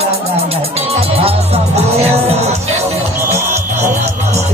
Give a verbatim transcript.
(no speech)